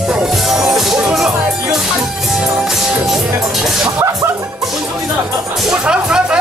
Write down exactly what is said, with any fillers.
이거. 오, 잘했어, 잘했어.